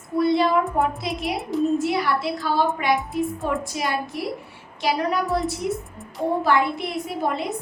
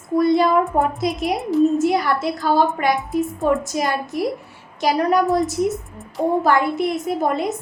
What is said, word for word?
School যাওয়ার পর থেকে নিজে হাতে খাওয়া প্র্যাকটিস করছে আর কি। কেননা বলছিস ও বাড়িতে এসে বলে